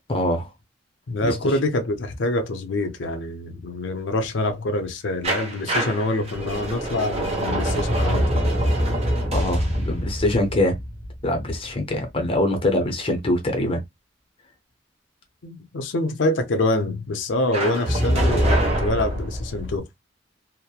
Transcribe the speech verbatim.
اه. لا بلاي الكورة ستيشن. دي كانت بتحتاج تظبيط يعني، ما بنروحش نلعب كورة بالسهل، لا البلاي ستيشن هو اللي كنا بنطلع بلاي ستيشن على طول. اه، بلاي ستيشن كام؟ لا، بلاي ستيشن كام؟ ولا اول ما طلع بلاي ستيشن اتنين تقريبا؟ بس انت فايتك الوان، بس اه هو نفسنا كنت بلعب بلاي ستيشن اتنين.